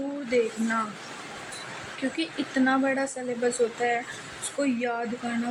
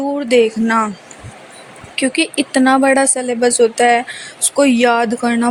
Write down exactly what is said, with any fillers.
जरूर देखना, क्योंकि इतना बड़ा सिलेबस होता है, उसको याद करना